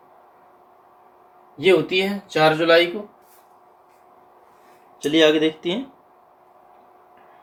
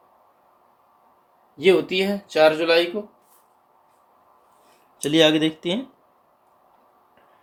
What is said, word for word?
ये होती है चार जुलाई को। चलिए आगे देखते हैं।